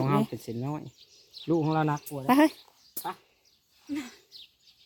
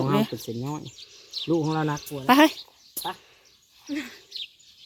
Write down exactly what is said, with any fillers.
ของเราเป็นเส้นน้อยลูกของเรานักกว่าไป